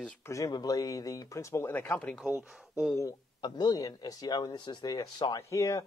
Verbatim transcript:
is presumably the principal in a company called All A Million S E O, and this is their site here.